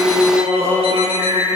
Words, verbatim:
(no speech)